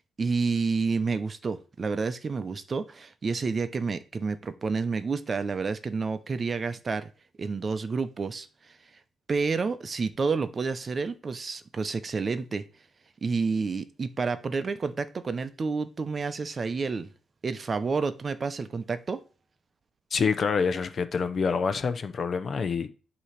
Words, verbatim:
Y me gustó, la verdad es que me gustó y esa idea que me, que me propones me gusta. La verdad es que no quería gastar en dos grupos, pero si todo lo puede hacer él, pues, pues excelente. Y, y para ponerme en contacto con él, tú, tú me haces ahí el, el favor o tú me pasas el contacto. Sí, claro, ya sabes que te lo envío al WhatsApp sin problema y,